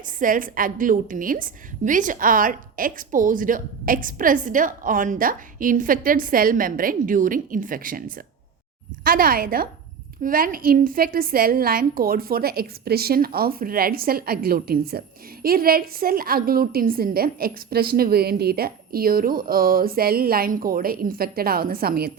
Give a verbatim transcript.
cells agglutinins which are exposed, expressed on the infected cell membrane during infections. അതായത് when infect cell line code for the expression of red cell agglutins. ഈ red cell agglutinsൻ്റെ എക്സ്പ്രഷന് വേണ്ടിയിട്ട് ഈ ഒരു cell line code infected ആവുന്ന സമയത്ത്